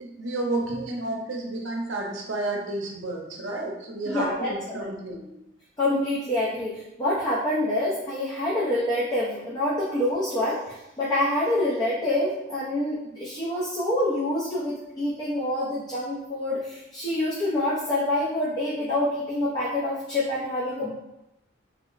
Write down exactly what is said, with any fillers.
if we are working in office, we can't satisfy our taste buds, right? So we have Yeah, to eat that's right. something. Completely agree. What happened is I had a relative, not the close one, but I had a relative and she was so used to with eating all the junk food. She used to not survive a day without eating a packet of chip and having a